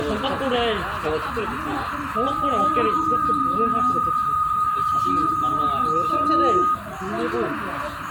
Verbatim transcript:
전박돌에 어깨를 전박돌에 어깨를 이렇게 보는 할 수가 없었지. 자신이 만만한 상체를 돌리고